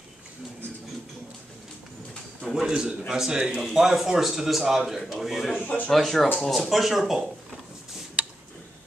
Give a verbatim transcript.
So what is it? If I say apply a force to this object, what do you do? Push or a pull. It's a push or a pull.